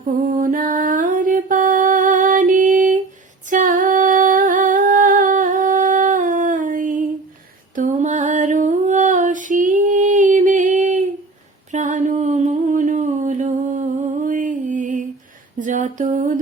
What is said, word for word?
সোনার পানি চাই তোমারও অসীমে প্রাণ মন লয়ে যত